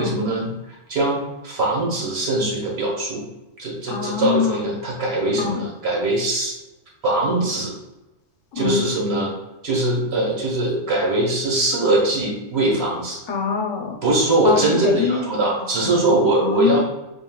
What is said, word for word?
为什么呢？将防止渗水的表述，这这这造句风音呢，它改为什么呢？改为防止，就是什么呢？就是呃，就是改为是设计为防止。哦。不是说我真正的要做到，只是说我我要